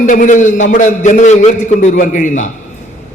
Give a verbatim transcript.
മുന്നിൽ നമ്മുടെ ജനതയെ ഉയർത്തിക്കൊണ്ടുവരുവാൻ കഴിയുന്ന